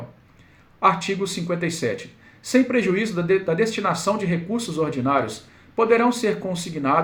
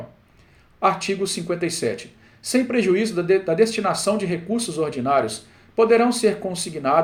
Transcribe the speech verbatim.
Artigo cinquenta e sete. Sem prejuízo da, de, da destinação de recursos ordinários, poderão ser consignados